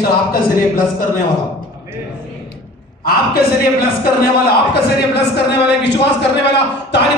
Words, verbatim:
आपके जरिए ब्लेस करने वाला, आपके जरिए ब्लेस करने वाला, आपके जरिए ब्लेस करने वाला, विश्वास करने वाला तारीफ